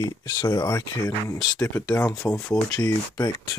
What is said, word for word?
so I can step it down from four G back to